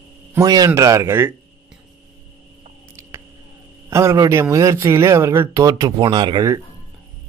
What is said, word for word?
முயன்றார்கள். அவர்களுடைய முயற்சியிலே அவர்கள் தோற்று போனார்கள்.